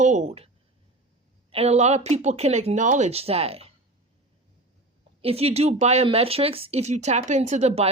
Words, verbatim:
code. And a lot of people can acknowledge that. If you do biometrics, if you tap into the bio